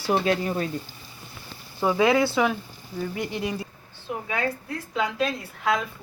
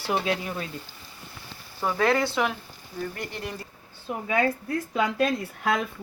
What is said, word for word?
So getting ready. So very soon we'll be eating this. So guys, this plantain is half